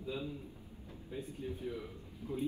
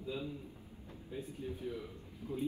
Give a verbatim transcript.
Then basically if you go